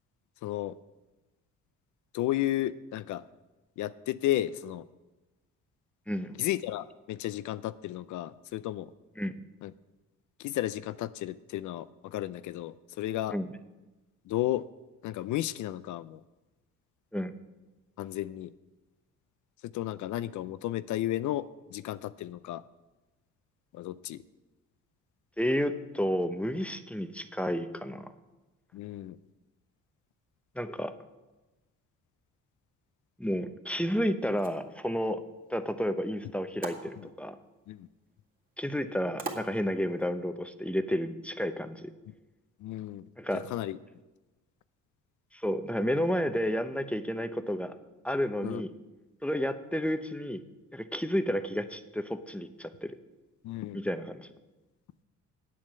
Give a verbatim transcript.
その、どういう、なんか、やってて、その、うん。気づいたらめっちゃ時間経ってるのか、それとも、うん。なんか気づいたら時間経ってるっていうのはわかるんだけど、それが、うん。どう、なんか無意識なのか、もう、うん。完全に。それとなんか何かを求めたゆえの時間経ってるのか、どっち？っていうと、無意識に近いかな。うん。なんか、もう気づいたら、その、例えばインスタを開いてるとか、うん、気づいたらなんか変なゲームダウンロードして入れてるに近い感じ。うん。なんか、かなり。そう、だから目の前でやんなきゃいけないことがあるのに、うん、それをやってるうちに、なんか気づいたら気が散ってそっちに行っちゃってる。うん、みたいな感じ。